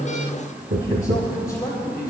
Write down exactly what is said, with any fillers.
So,